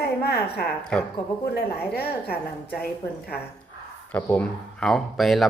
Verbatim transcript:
ได้มากค่ะขอบพระคุณหลายๆเด้อค่ะนำใจเพิ่นค่ะครับผมเอาไปรับ